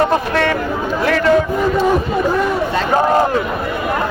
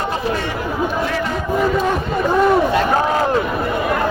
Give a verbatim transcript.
Muslim leaders.